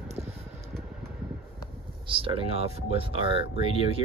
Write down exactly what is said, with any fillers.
Starting off with our radio here.